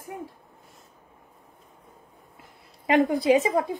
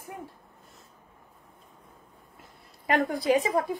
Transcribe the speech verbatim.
Can you check forty